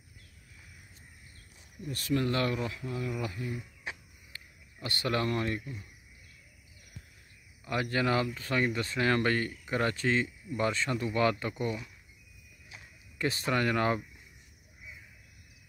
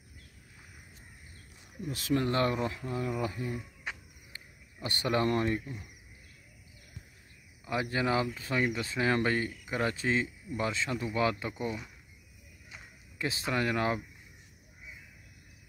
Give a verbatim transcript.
बिस्मिल्लाहिर्रहमानिर्रहीम। अस्सलामु अलैकुम। अज जनाब तुसां की दसने हैं बई कराची बारिशां तो बाद तको किस तरह जनाब